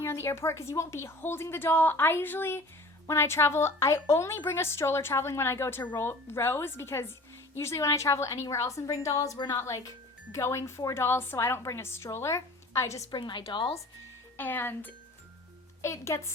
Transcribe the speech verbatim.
here in the airport because you won't be holding the doll. I usually, when I travel, I only bring a stroller traveling when I go to Ro Rose because usually when I travel anywhere else and bring dolls, we're not like going for dolls, so I don't bring a stroller. I just bring my dolls, and it gets